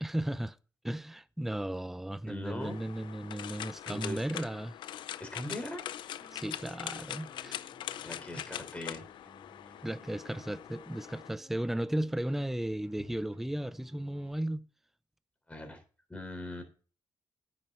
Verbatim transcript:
No, no, no, no, no, ¿No? no, no, no, no, es Entonces, Canberra. ¿es Canberra? Sí, claro. La que descarté. La que descartaste, descartaste una. ¿No tienes por ahí una de, de geología? A ver si sumo algo. A ver. mm,